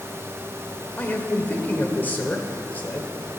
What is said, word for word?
I have been thinking of this, sir, he said.